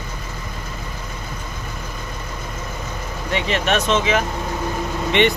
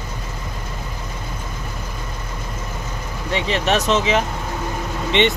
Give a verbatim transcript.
देखिए दस हो गया, बीस